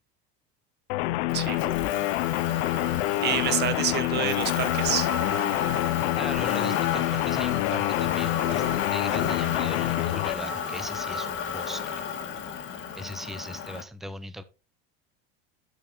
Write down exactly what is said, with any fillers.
Sí. Y me estabas diciendo de los parques. Claro, los distintos parques, hay un parque también bastante grande llamado el Bolívar, que ese sí es un bosque. Ese sí es este bastante bonito.